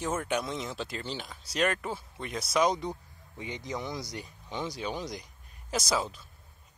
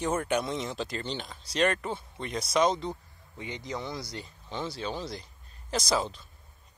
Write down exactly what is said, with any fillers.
que hortar amanhã para terminar, certo? Hoje é saldo, hoje é dia onze, onze, onze, é saldo.